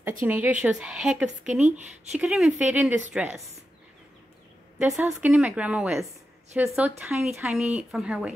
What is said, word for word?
a teenager. She was heck of skinny. She couldn't even fit in this dress. That's how skinny my grandma was. She was so tiny, tiny from her waist.